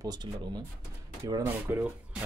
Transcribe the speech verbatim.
പോസ്റ്റുള്ള room. ഇവിടെ നമുക്കൊരു